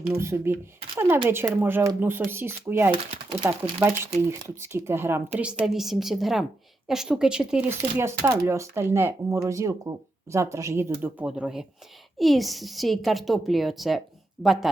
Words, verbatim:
одну собі. Та на вечір, може, одну сосиску. Я отак от, бачите, їх тут скільки грам? триста вісімдесят грам. Я штуки чотири собі оставлю, остальне у морозилку. Завтра ж їду до подруги. І з цієї картоплі оце батат.